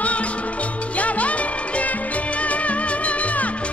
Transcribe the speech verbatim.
(no speech)